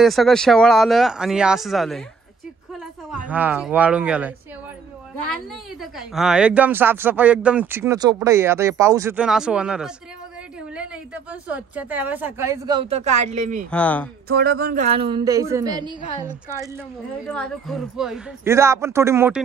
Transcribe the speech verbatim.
हे सगळं शेवळ आलं आणि असं झालंय, चिखल असं वाळून हा वाळून गेलाय, घाण नाही इथं काही. हा एकदम साफसफाई एकदम चिकन चोपड आहे. आता हे पाऊस येतोय ना असं होणारच. पत्रे वगैरे ठेवले नाही इथं पण स्वच्छता यावेळी सकाळीच गवत काढले मी. हा थोडं पण घाण होऊन द्यायचं नाही. काढलं माझं खुरपं इथं. आपण थोडी मोठी